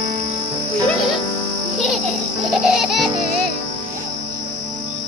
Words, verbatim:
(no speech)